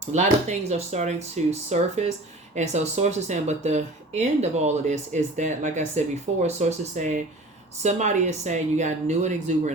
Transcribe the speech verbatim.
A lot of things are starting to surface. And so Source is saying, but the end of all of this is that, like I said before, Source is saying, somebody is saying you got new and exuberant